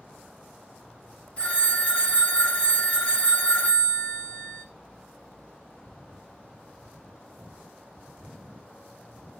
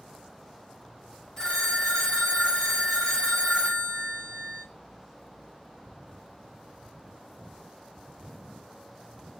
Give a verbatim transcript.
(no speech)